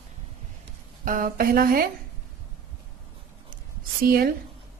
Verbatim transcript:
पहला है C L